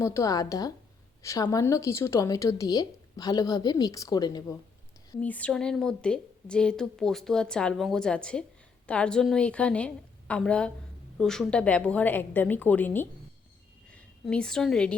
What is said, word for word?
মতো আদা, সামান্য কিছু টমেটো দিয়ে ভালোভাবে মিক্স করে নেব। মিশ্রণের মধ্যে যেহেতু পোস্ত আর চালমগজ আছে, তার জন্য এখানে আমরা রসুনটা ব্যবহার একদমই করিনি। মিশ্রণ রেডি